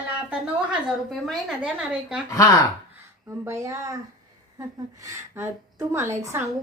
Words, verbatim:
मला आता नऊ हजार रुपये महिना देणार आहे का? हा बया तुम्हाला एक सांगू